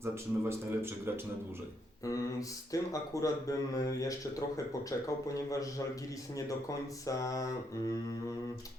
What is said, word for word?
zatrzymywać najlepszych graczy na dłużej. Z tym akurat bym jeszcze trochę poczekał, ponieważ Żalgiris nie do końca... Mm,